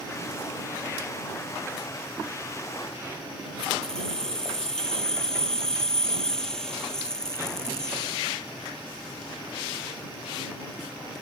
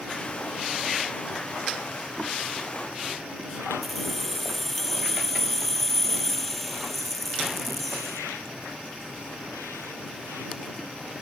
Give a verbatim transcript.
(no speech)